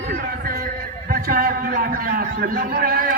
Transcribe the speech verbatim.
तरह से बचाव किया गया।